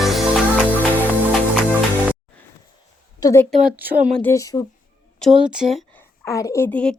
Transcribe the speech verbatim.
তো দেখতে পাচ্ছ আমাদের শ্যুট চলছে, আর এদিকে